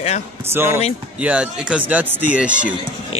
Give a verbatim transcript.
Yeah. So, you know what I mean? Yeah, because that's the issue.